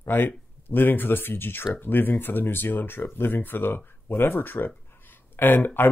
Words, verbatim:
right? Leaving for the Fiji trip, leaving for the New Zealand trip, leaving for the whatever trip. And I